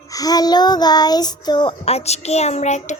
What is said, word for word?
hello guys, তো আজকে আমরা একটা